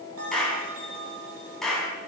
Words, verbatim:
(no speech)